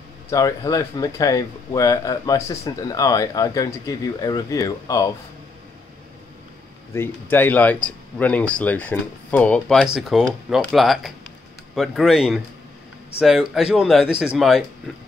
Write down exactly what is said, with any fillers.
Sorry, hello from the cave, where uh, my assistant and I are going to give you a review of the daylight running solution for Bicycle, not black, but green. So, as you all know, this is my